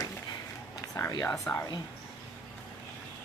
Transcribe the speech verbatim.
Sorry, y'all. Sorry.